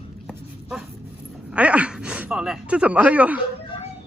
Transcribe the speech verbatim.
哎呀，好嘞，这怎么了又？